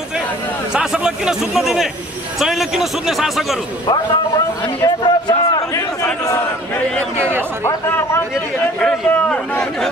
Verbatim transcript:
शासकलाई किन सुत्न दिने चैनले किन सुत्ने शासकहरू